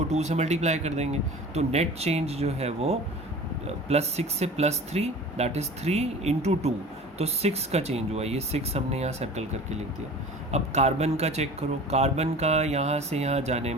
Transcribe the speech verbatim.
To से multiply कर देंगे तो नेट चेंज जो है वो प्लस सिक्स से plus three that is three into two, तो सिक्स का चेंज हुआ, ये सिक्स हमने यहाँ सर्कल करके लिख दिया। अब कार्बन का चेक करो, कार्बन का यहाँ से यहाँ जाने